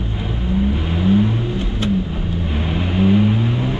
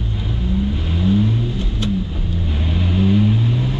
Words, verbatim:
(no speech)